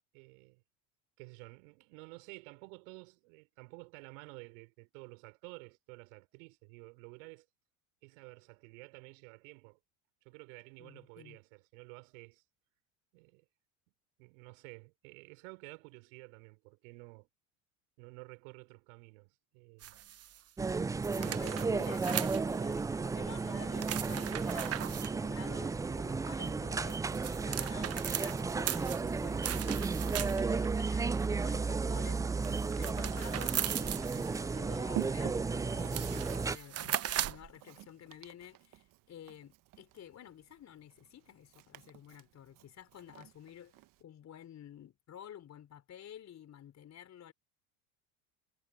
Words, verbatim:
eh, qué sé yo, no, no sé, tampoco todos, eh, tampoco está a la mano de, de- de todos los actores, todas las actrices, digo, lograr es- esa versatilidad también lleva tiempo. Yo creo que Darín igual lo podría Ujú. hacer, si no lo hace es, eh, no sé, eh, es algo que da curiosidad también, ¿por qué no, no, no recorre otros caminos? Eh, Thank you. Una reflexión que me viene eh, es que, bueno, quizás no necesita eso para ser un buen actor. Quizás con asumir un buen rol, un buen papel y mantenerlo